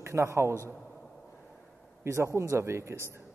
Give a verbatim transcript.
nach Hause, wie es auch unser Weg ist.